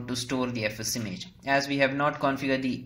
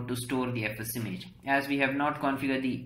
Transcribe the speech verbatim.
to store the F S image. As we have not configured the